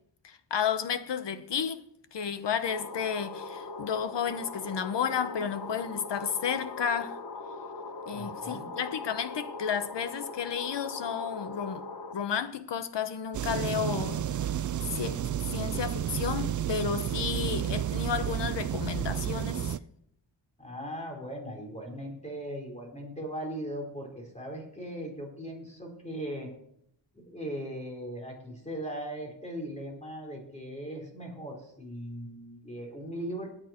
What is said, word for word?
A dos metros de ti, que igual es de dos jóvenes que se enamoran, pero no pueden estar cerca. Eh, sí, Ujú. prácticamente las veces que he leído son rom- románticos, casi nunca leo ci- ciencia ficción, pero sí he tenido algunas recomendaciones. Ah, bueno, igualmente, igualmente válido porque sabes que yo pienso que eh, aquí se da este dilema de qué es mejor, si eh, un libro